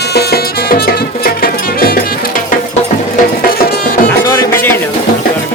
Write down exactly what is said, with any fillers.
Adoro menino, adoro menino.